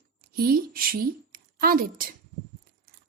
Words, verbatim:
he, she, and it.